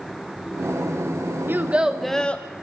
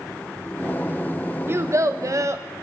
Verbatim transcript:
You go, girl.